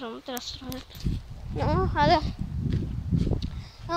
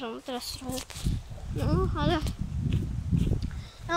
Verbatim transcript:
Teraz trochę... No, ale...